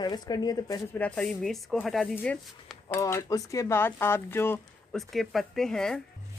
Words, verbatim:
harvest करनी है तो पहले उसमें आप सारी वीड्स को हटा दीजिए और उसके बाद आप जो उसके पत्ते हैं